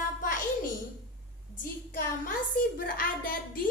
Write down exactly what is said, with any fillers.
Apa ini jika masih berada di